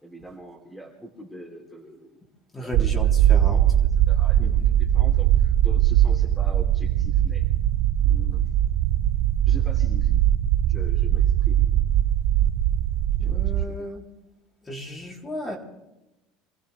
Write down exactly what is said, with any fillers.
évidemment, il y a beaucoup de, de religions différentes, et cetera, et de différentes. Donc, dans ce sens, c'est pas objectif, mais hum, je sais pas si je, je m'exprime. Euh, je vois.